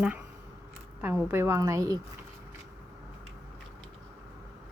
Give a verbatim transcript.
นะต่างหูไปวางไหนอีก